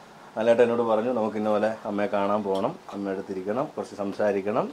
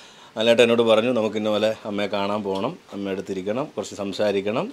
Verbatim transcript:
അല്ലേട്ടൻ എന്നോട് പറഞ്ഞു നമുക്കിന്ന പോലെ അമ്മയെ കാണാൻ പോകണം, അമ്മയുടെ അടുത്തിരിക്കണം, കുറച്ച് സംസാരിക്കണം.